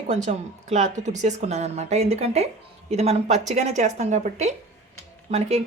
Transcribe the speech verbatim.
కొంచెం క్లాత్ తుడిసేసుకున్నాను అనమాట. ఎందుకంటే ఇది మనం పచ్చిగానే చేస్తాం కాబట్టి మనకి